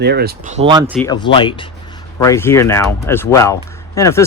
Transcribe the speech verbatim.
There is plenty of light right here now as well. And if this